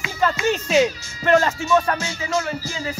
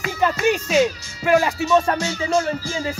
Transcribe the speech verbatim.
cicatrices, pero lastimosamente no lo entiendes.